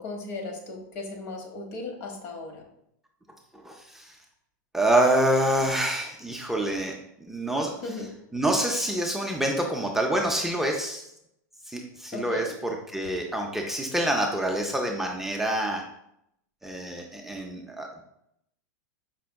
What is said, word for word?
consideras tú que es el más útil hasta ahora? Ah, híjole, no, no sé si es un invento como tal. Bueno, sí lo es. Sí, sí lo es, Okey. porque aunque existe en la naturaleza de manera, eh, en, ah